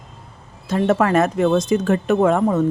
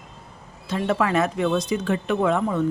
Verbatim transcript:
थंड पाण्यात व्यवस्थित घट्ट गोळा मळून